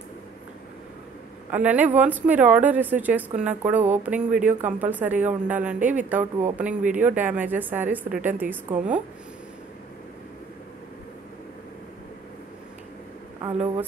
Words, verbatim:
అలానే వన్స్ మీరు order receive చేసుకున్నా కూడా ఓపెనింగ్ వీడియో కంపల్సరీగా ఉండాలండి. Without opening video damages saris return తీసుకోము. All over